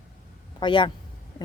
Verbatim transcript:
พอยัง